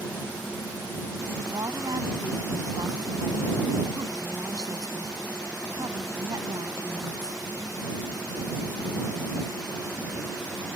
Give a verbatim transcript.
automatically responds to my system, covers the network.